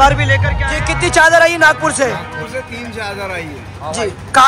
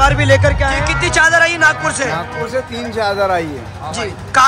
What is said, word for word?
बार भी लेकर क्या कितनी चादर आई है नागपुर से? नागपुर से तीन चादर आई है जी।